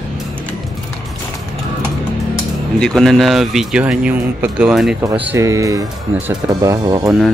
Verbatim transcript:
Hindi ko na na-videohan yung paggawa nito kasi nasa trabaho ako na.